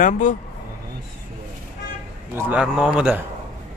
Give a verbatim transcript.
Bu o'zlari nomida